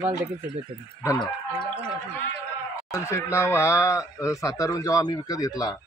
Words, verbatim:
धन्यवाद। सनसेट नाव हा सातारून जेव्हा आम्ही विकत घेतला